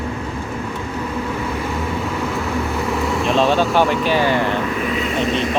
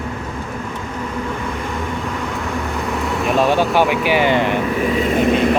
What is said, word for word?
เดี๋ยวเราก็ต้องเข้าไปแก้ไอ้ปีก